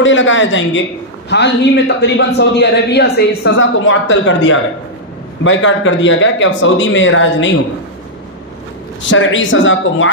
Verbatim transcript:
कोड़े लगाए जाएंगे। हाल ही में तकरीबन सऊदी अरबिया से इस सज़ा को मुअत्तल कर दिया गया, बाइकाट कर दिया गया कि अब सऊदी में राज नहीं होगा, शरई सज़ा को